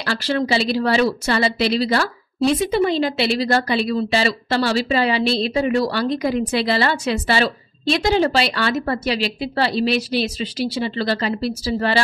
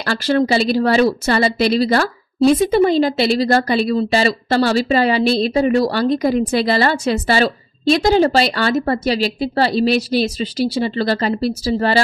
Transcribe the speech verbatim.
అక్షరం కలిగిన వారు చాలా తెలివిగా, నిశితమైన తెలివిగా కలిగి ఉంటారు. తమ అభిప్రాయాన్ని ఇతరులు అంగీకరించేగలా చేస్తారు. ఇతరులపై ఆధిపత్య వ్యక్తిత్వ ఇమేజ్ ని సృష్టించినట్లుగా కనిపించడం ద్వారా